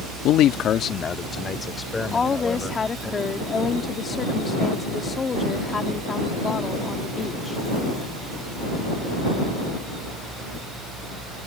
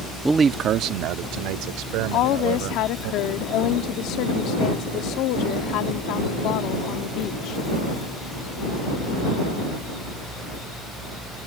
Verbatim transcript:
We'll leave Carson out of tonight's experiment. All however. This had occurred owing to the circumstance of a soldier having found a bottle on the beach.